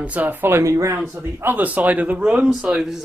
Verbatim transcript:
And uh, follow me round to the other side of the room. So this is